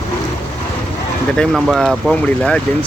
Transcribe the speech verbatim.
இந்த டைம் நம்ம போக முடியல. ஜென்ஸ்